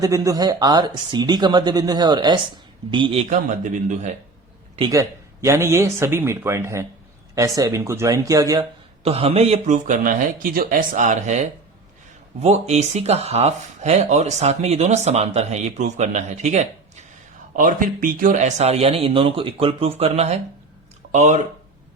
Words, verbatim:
मध्य बिंदु है, R C D का मध्य बिंदु है और एस डी ए का मध्य बिंदु है। ठीक है, यानी ये सभी मिड पॉइंट हैं। ऐसे अब इनको ज्वाइन किया गया। तो हमें ये प्रूव करना है कि जो एस आर है वो एसी का हाफ है और साथ में ये दोनों समांतर हैं, ये प्रूव करना है। ठीक है, और फिर पी क्यू और एस आर यानी इन दोनों को इक्वल प्रूव करना है। और